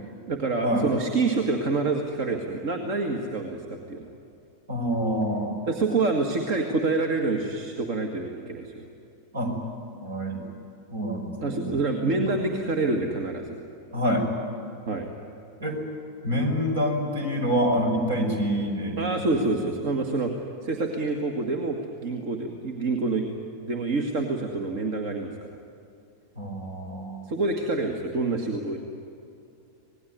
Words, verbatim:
だから、はい、その資金証っていうのは必ず聞かれるんですよ。な何に使うんですかっていうの。あそこはあのしっかり答えられるようにしとかないといけないですよ。あ、はい。そうなんですね。それは面談で聞かれるんで必ず。はい。はい。え、面談っていうのはあのいち対いちで。ああ、そうですそうですそうです。あ、まあその政策金融公庫でも銀行で銀行のでも融資担当者との面談がありますから。ああ。そこで聞かれるんですよ。どんな仕事を